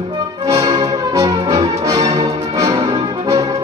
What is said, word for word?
(no speech)